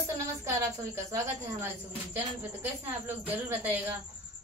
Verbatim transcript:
दोस्तों नमस्कार, आप सभी का स्वागत है हमारे चैनल पे। तो कैसे हैं आप लोग, जरूर बताइएगा।